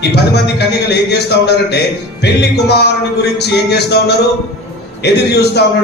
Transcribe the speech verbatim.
ఈ పది మంది కన్యకలు ఏం చేస్తా ఉన్నారంటే పెళ్లి కుమారుని గురించి ఏం చేస్తా ఉన్నారు, ఎదురు చూస్తా ఉన్నారు.